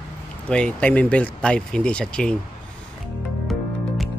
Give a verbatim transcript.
Ito ay timing belt type, hindi siya chain.